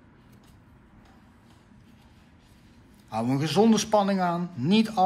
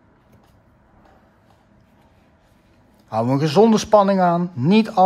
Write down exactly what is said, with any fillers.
Hou een gezonde spanning aan, niet